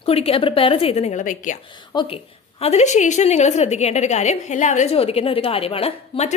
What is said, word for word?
കുടിക്കുക പ്രിപ്പയർ ചെയ്ത് നിങ്ങൾ വെക്കുക. ഓക്കെ, അതിനുശേഷം നിങ്ങൾ ശ്രദ്ധിക്കേണ്ട ഒരു കാര്യം, എല്ലാവരും ചോദിക്കുന്ന ഒരു കാര്യമാണ്, മറ്റു